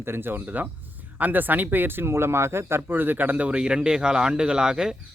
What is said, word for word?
தெரிஞ்ச ஒன்று தான். அந்த சனிப்பெயர்ச்சியின் மூலமாக தற்பொழுது கடந்த ஒரு இரண்டே கால ஆண்டுகளாக